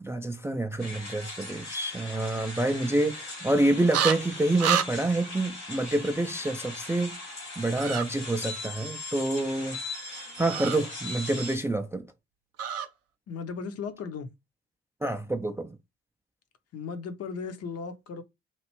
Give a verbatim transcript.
राजस्थान या फिर मध्य प्रदेश अ, भाई मुझे और ये भी लगता है कि कहीं मैंने पढ़ा है कि मध्य प्रदेश सबसे बड़ा राज्य हो सकता है, तो हाँ, कर दो, मध्य प्रदेश ही लॉक कर दो। मध्य प्रदेश लॉक कर दूं? हाँ, कर दो, कर दो। मध्य प्रदेश लॉक कर